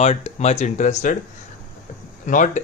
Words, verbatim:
not much interested. Not